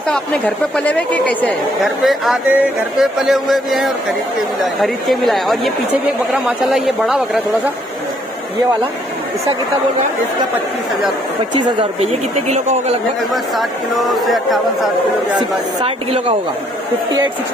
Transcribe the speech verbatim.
तो अपने घर पे पले हुए कि कैसे है? घर पे आधे घर पे पले हुए भी हैं और खरीद के भी लाए। खरीद के भी लाए। और ये पीछे भी एक बकरा माशाल्लाह, ये बड़ा बकरा थोड़ा सा, ये वाला, इसका कितना बोल रहा है? इसका पच्चीस हजार पच्चीस हजार रूपए। ये कितने किलो का होगा? लगभग लगभग साठ किलो से अट्ठावन साठ किलो साठ किलो का होगा। Fifty eight